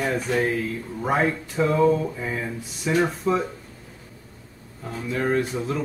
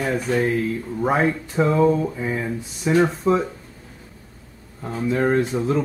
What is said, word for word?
Has a right toe and center foot. Um, there is a little